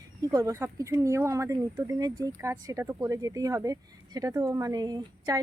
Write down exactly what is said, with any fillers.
কী করবো, সব কিছু নিয়েও আমাদের নিত্যদিনের যেই কাজ সেটা তো করে যেতেই হবে, সেটা তো মানে চাই